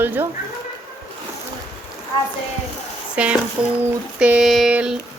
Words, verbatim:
બોલજો શેમ્પૂ તેલ